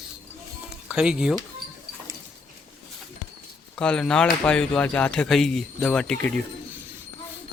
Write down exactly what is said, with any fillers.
ખાઈ ગયો. કાલે નાળે પાયું તો આજે હાથે ખાઈ ગઈ દવા ટીકડ્યું.